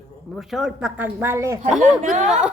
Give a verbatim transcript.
Busol, pakagbali. Hala na.